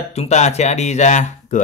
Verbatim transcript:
chúng ta sẽ đi ra cửa